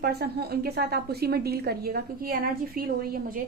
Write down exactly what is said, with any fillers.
person हो उनके साथ आप उसी में डील करिएगा, क्योंकि एनर्जी फील हो रही है मुझे